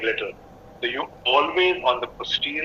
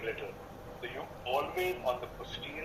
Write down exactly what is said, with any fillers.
little. So you always on the posterior